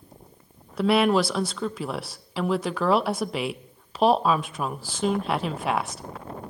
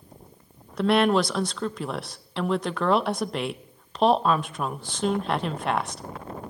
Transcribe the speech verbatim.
The man was unscrupulous, and with the girl as a bait, Paul Armstrong soon had him fast.